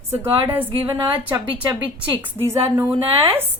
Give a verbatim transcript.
So God has given her chubby chubby chicks. These are known as